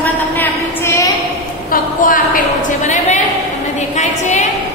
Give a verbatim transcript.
તમને આપ્યું છે કક્કો આપેલો છે, બરાબર? તમને દેખાય છે?